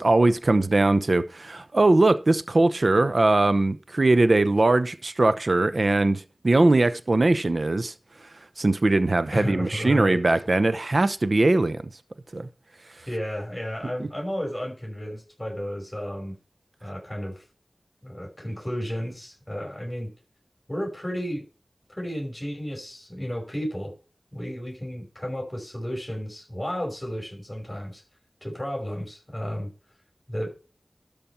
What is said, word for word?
always comes down to, oh, look, this culture um, created a large structure, and the only explanation is, since we didn't have heavy machinery back then, it has to be aliens. But uh, yeah, yeah, I'm I'm always unconvinced by those um, uh, kind of uh, conclusions. Uh, I mean, we're a pretty pretty ingenious, you know, people. We we can come up with solutions, wild solutions sometimes, to problems um, that